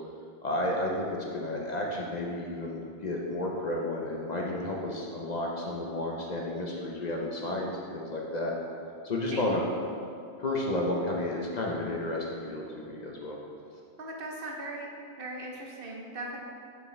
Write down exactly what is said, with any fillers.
I I think it's gonna actually maybe even get more prevalent and might even help us unlock some of the long-standing mysteries we have in science and things like that. So just Me on a personal level, I mean, it's kind of an interesting field to me as well. Oh, that does sound very, very interesting. Definitely.